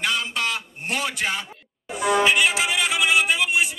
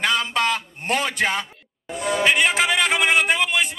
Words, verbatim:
namba moja.